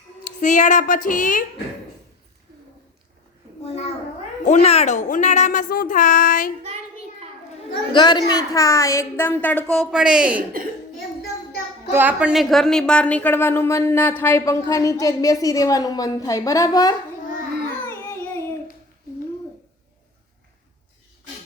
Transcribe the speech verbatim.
શિયાળા પછી ઉનાળો. ઉનાળામાં શું થાય? ગરમી થાય, એકદમ તડકો પડે, તો આપણને ઘરની બહાર નીકળવાનું મન ના થાય, પંખા નીચે જ બેસી રહેવાનું મન થાય. બરાબર?